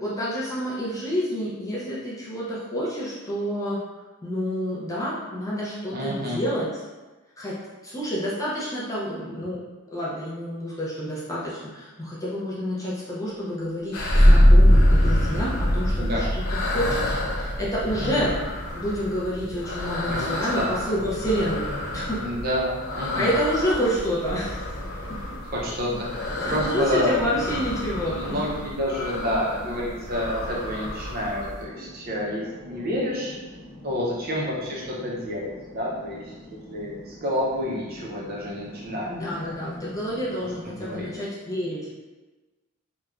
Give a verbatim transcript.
Вот так же само и в жизни. Если ты чего-то хочешь, то, ну да, надо что-то Мгм. делать. Хот слушай, достаточно там, ну, ладно, я не могу сказать, что достаточно, но хотя бы можно начать с того, чтобы говорить знакомым и друзьям о том, что ты Да. что-то хочешь. Это уже, будем говорить очень модными словами, посыл во Вселенную. Да. А Мгм. это уже хоть что-то. Хоть что-то. А плюс этим Просто вообще ничего. многие даже, да, как говорится, с этого и начинают. То есть, э, если ты не веришь, то зачем вообще что-то делать, да? То есть, если с головы ничего даже не начинать, Да-да-да, ты в голове должен будем хотя бы говорить. начать верить.